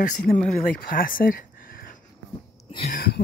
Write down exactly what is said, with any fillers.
Ever seen the movie Lake Placid?